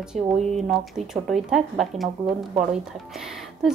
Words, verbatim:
ওই নখটি ছোটোই থাক, বাকি নখগুলো বড়ই থাক। তো